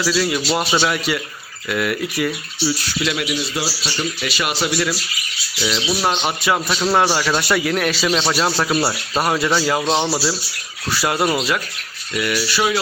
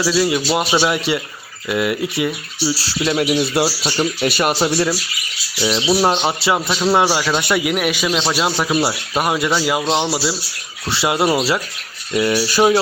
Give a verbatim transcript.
Dediğim gibi bu hafta belki iki, üç, bilemediğiniz dört takım eşe atabilirim. Bunlar atacağım takımlar da arkadaşlar yeni eşleme yapacağım takımlar. Daha önceden yavru almadığım kuşlardan olacak. Şöyle